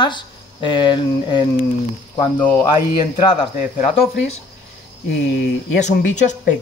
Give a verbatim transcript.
en, en, cuando hay entradas de Ceratophrys, y, y es un bicho espectacular.